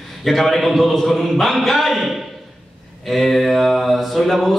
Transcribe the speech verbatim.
y acabaré con todos con un Bankai. Eh, soy la voz